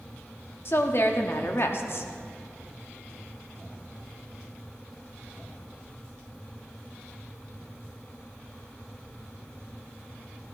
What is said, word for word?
So there the matter rests.